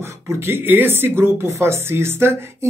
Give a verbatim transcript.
porque esse grupo fascista